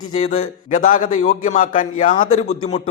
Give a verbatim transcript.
ചെയ്ത് ഗതാഗത യോഗ്യമാക്കാൻ യാതൊരു ബുദ്ധിമുട്ടും